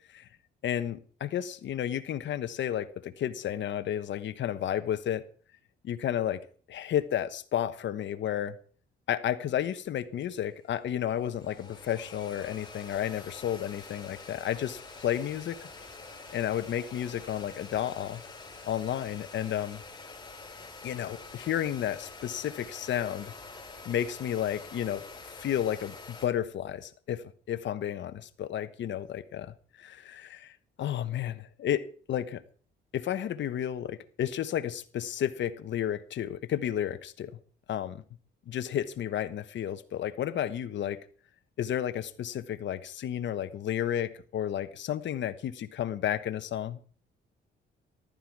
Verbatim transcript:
And I guess, you know, you can kinda say, like, what the kids say nowadays, like, you kinda vibe with it. You kinda, like, hit that spot for me where I I 'cause I used to make music. I you know, I wasn't, like, a professional or anything, or I never sold anything like that. I just play music, and I would make music on, like, a D A W online, and, um, you know, hearing that specific sound makes me, like, you know, feel like a butterflies, if if I'm being honest, but, like, you know, like, uh oh, man, it like, if I had to be real, like, it's just, like, a specific lyric too. It could be lyrics too, um, just hits me right in the feels, but, like, what about you? Like, is there, like, a specific, like, scene or, like, lyric or, like, something that keeps you coming back in a song?